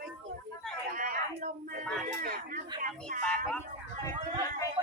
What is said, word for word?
ลงมา